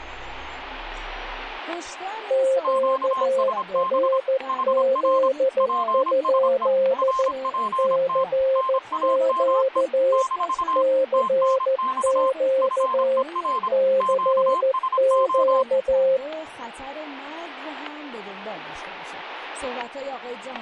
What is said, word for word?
هشدار سازمان غذا و دارو درباره یک داروی آرامبخش اعتیادآور. خانواده‌ها به گوش باشن و بهوش. مصرف خودسرانه داروی زلپیدم میتونه خدای نکرده خطر مرگ رو هم به دنبال داشته باشه. صحبت‌های آقای جهانی